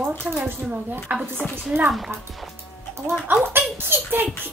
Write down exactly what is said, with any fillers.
O, czemu ja już nie mogę? A, bo to jest jakaś lampa. Ała, ała, ej, kitek!